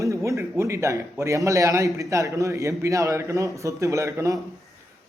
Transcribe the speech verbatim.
கொஞ்சம் ஊண்டி ஊண்டிட்டாங்க. ஒரு எம்எல்ஏ ஆனால் இப்படி தான் இருக்கணும், எம்பினா அவ்வளோ இருக்கணும், சொத்து இவ்வளோ இருக்கணும்,